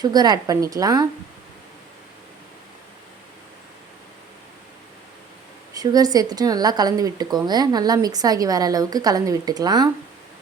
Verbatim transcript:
Sugar add பண்ணிக்கலாம். Sugar சேர்த்துட்டு நல்லா கலந்து விட்டுக்கோங்க. நல்லா மிக்ஸ் ஆகி வர அளவுக்கு கலந்து விட்டுக்கலாம்.